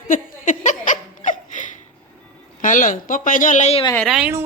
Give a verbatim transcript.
હાલો પપ્પા જો લઈ આવ્યા હે રાયણું